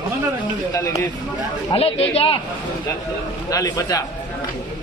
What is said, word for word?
Dale, que ya. Dale, pacha.